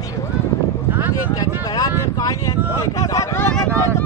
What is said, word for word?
Jadi jadi berani kau ini